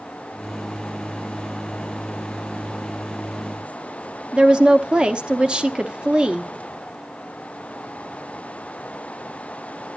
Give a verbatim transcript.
There was no place to which she could flee.